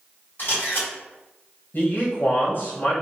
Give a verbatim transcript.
The equants might